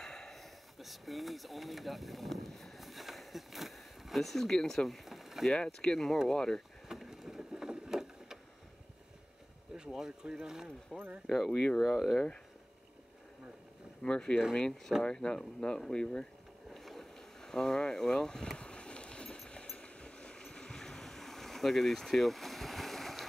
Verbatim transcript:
The Spoonies only duck pond. This is getting some, yeah, it's getting more water. There's water clear down there in the corner. Got Weaver out there. Murphy. Murphy, I mean, sorry, not not Weaver. All right, well, look at these two.